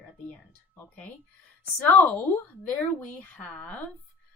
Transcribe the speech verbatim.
at the end. Okay, so there we have